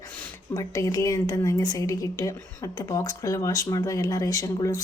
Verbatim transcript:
But ಇರಲಿ ಅಂತ ನನಗೆ ಸೈಡಿಗೆ ಇಟ್ಟೆ. ಮತ್ತು ಬಾಕ್ಸ್ಗಳೆಲ್ಲ ವಾಶ್ ಮಾಡಿದಾಗ ಎಲ್ಲ ರೇಷನ್ಗಳು